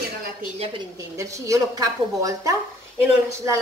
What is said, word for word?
Era la teglia per intenderci, io l'ho capovolta e l'ho la